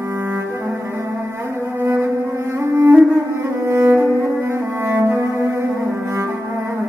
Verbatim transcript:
(no speech)